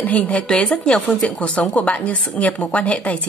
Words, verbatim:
Hình thái tuế rất nhiều phương diện cuộc sống của bạn như sự nghiệp, mối quan hệ, tài chính.